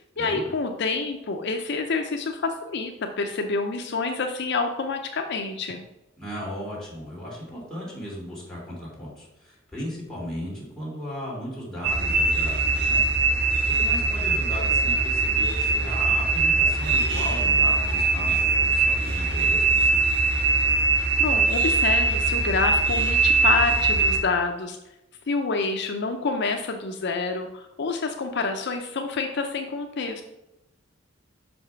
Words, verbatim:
E aí, com o tempo, esse exercício facilita perceber omissões assim automaticamente. Ah, ótimo. Eu acho importante mesmo buscar contrapontos, principalmente quando há muitos dados exagerados, né? O que mais pode ajudar assim a perceber se a apresentação visual do dado está reforçando uma teoria específica? Bom, observe se o gráfico omite parte dos dados, se o eixo não começa do zero ou se as comparações são feitas sem contexto.